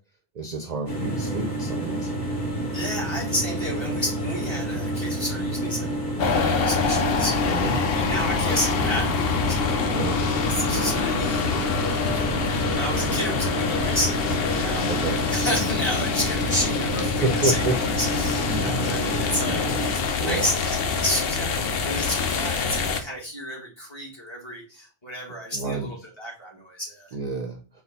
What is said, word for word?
It's just hard for me to sleep for some reason. Yeah, I had the same thing when we when we had, uh, kids, we started using these, like, sleep sheets, Mhm. and now I can't sleep at all, so it's just like when I was a kid, it was a window-based sleep, now Okay. now I just get a machine that replicates the same noise. It's, like, nice and it's kinda but it's it's like I kinda hear every creak or every whatever, I just need a Right. little bit of background noise, yeah. Yeah.